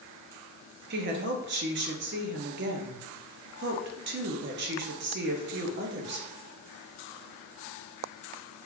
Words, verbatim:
He had hoped she should see him again, hoped too that she should see a few others.